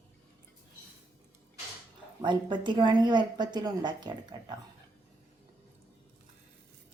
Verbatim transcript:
വലിപ്പത്തിൽ വേണമെങ്കിൽ വലിപ്പത്തിൽ ഉണ്ടാക്കിയെടുക്കാം കേട്ടോ.